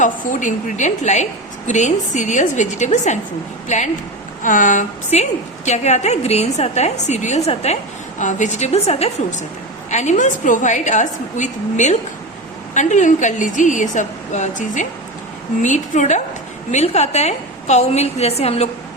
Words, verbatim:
of food ingredient like grains, cereals, vegetables and food. Plant uh, से क्या क्या आता है? Grains आता है, cereals आता है, uh, vegetables आता है, fruits आता है. Animals provide us with milk. Underline कर लीजिए ये सब uh, चीजें. Meat product, milk आता है, cow milk जैसे हम लोग